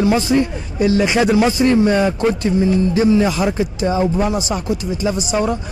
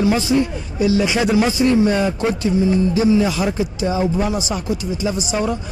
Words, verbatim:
المصري القيادي المصري كنت من ضمن حركه او بمعنى صح كنت في ائتلاف الثوره.